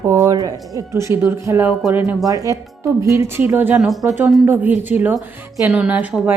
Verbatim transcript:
পর একটু সিঁদুর খেলাও করে নেবার। এত ভিড় ছিল জানো, প্রচণ্ড ভিড় ছিল, কেননা সবাই